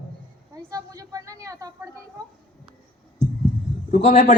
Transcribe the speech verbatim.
भाई साहब मुझे पढ़ना नहीं आता, आप पढ़ के दिखाओ। रुको मैं